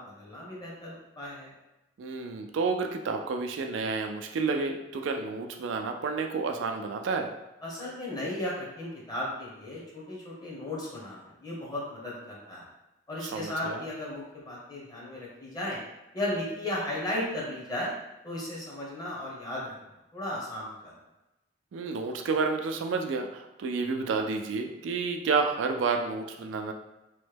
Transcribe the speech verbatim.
लगा भी बेहतर उपाय है। हुँ, तो अगर किताब का विषय नया या मुश्किल लगे, तो क्या नोट्स बनाना पढ़ने को आसान बनाता है? असल में नई या कठिन किताब के लिए छोटे-छोटे नोट्स बनाना ये बहुत मदद करता है। और इसके समझ साथ गया। ही अगर मुख्य बातें ध्यान में रखी जाएँ या लिखी या हाइलाइट कर ली जाए, तो इसे समझना और याद रखना थोड़ा आसान हो जाता है। हुँ, नोट्स के बारे में तो समझ गया। तो ये भी बता दीजिए कि क्या हर बार नोट्स बनाना